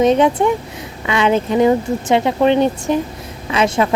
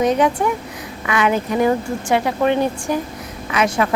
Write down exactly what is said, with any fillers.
হয়ে গেছে আর এখানেও দুধ চাটা করে নিচ্ছে আর সকাল